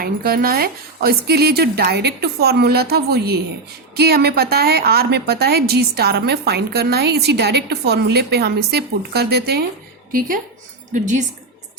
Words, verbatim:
Find करना है और इसके लिए जो डायरेक्ट फॉर्मूला था वो ये है कि हमें पता है, आर में पता है, जी स्टार हमें फाइंड करना है। इसी डायरेक्ट फॉर्मूले पे हम इसे पुट कर देते हैं, ठीक है। तो जी